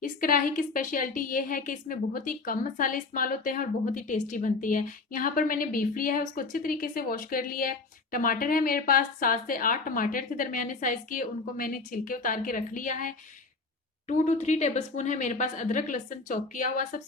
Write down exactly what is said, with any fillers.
इस कढ़ाई की स्पेशलिटी ये है कि इसमें बहुत ही कम मसाले इस्तेमाल होते हैं और बहुत ही टेस्टी बनती है। यहाँ पर मैंने बीफ लिया है, उसको अच्छे तरीके से वॉश कर लिया है। टमाटर है मेरे पास, सात से आठ टमाटर थे दरमियाने साइज के, उनको मैंने छिलके उतार के रख लिया है। To to three table spoon है मेरे पास अदरक लहसुन चॉप किया हुआ। सब